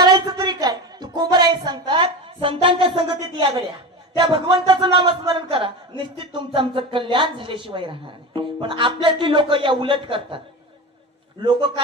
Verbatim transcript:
करायचं तरी काय? तुकोबराय सांगतात संतांच्या संगतीत या गड्या त्या भगवंताचं नामस्मरण करा, निश्चित तुमचं आमचं कल्याण झाल्याशिवाय राहणार नाही. पण आपल्यातली लोक या उलट करतात. लोक